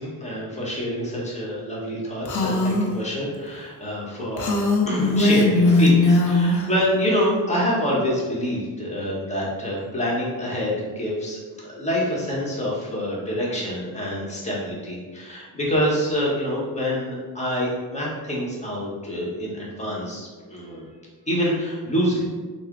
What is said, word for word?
uh, for sharing such uh, lovely thoughts, and thank you, Paul, Bashar, uh, for Paul, where sharing your am I feelings. now? Well, you know, I have always believed uh, that uh, planning ahead gives life a sense of uh, direction and stability. Because, uh, you know, when I map things out uh, in advance, mm, even loosely,